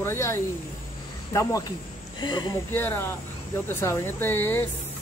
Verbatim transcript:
por allá y estamos aquí. Pero como quiera, ya ustedes saben, este es